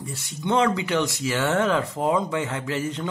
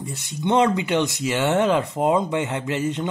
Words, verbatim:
The sigma orbitals here are formed by hybridization